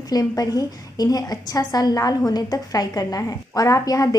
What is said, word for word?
Flame पर ही इन्हें अच्छा सा लाल होने तक फ्राई करना है। और आप यहाँ